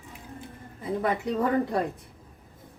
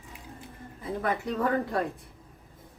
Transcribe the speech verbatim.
आणि बाटली भरून ठेवायची.